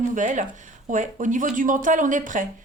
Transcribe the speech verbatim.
nouvelle. Ouais, au niveau du mental, on est prêt.